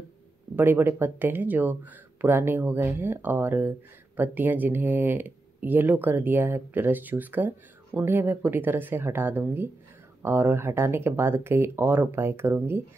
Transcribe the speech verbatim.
बड़े बड़े पत्ते हैं जो पुराने हो गए हैं और पत्तियां जिन्हें येलो कर दिया है रस चूस कर, उन्हें मैं पूरी तरह से हटा दूंगी और हटाने के बाद कई और उपाय करूंगी